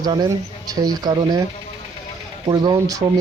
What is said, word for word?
জানেন সেই কারণে পরিবহন শ্রমিক